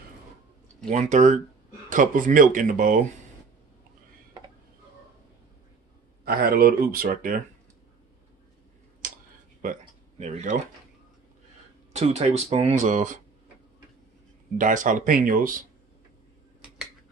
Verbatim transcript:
one third cup of milk in the bowl. I had a little oops right there. But there we go. Two tablespoons of diced jalapenos.